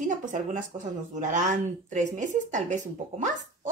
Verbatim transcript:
pues algunas cosas nos durarán tres meses, tal vez un poco más.